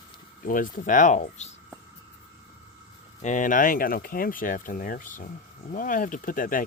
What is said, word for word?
was the valves. And I ain't got no camshaft in there, so well, I have to put that back